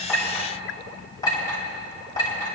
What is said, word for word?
(no speech)